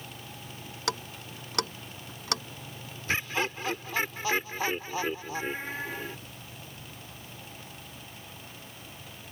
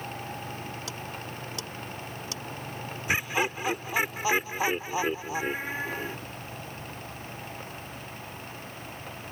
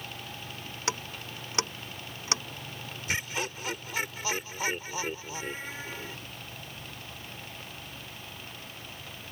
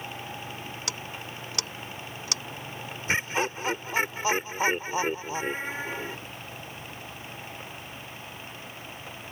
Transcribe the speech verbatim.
(no speech)